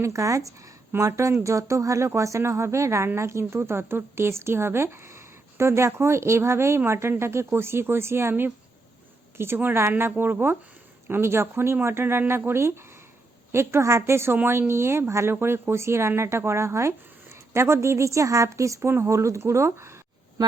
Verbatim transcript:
কাজ, মটন যত ভালো কষানো হবে রান্না কিন্তু তত টেস্টি হবে। তো দেখো এইভাবেই মটনটাকে কষিয়ে কষিয়ে আমি কিছুক্ষণ রান্না করব। আমি যখনই মটন রান্না করি একটু হাতে সময় নিয়ে ভালো করে কষিয়ে রান্নাটা করা হয়। দেখো দিয়ে দিচ্ছি হাফ টিস্পুন হলুদ গুঁড়ো,